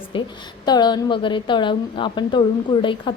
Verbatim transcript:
असते. तळण वगैरे तळून आपण तळून कुरडई खातो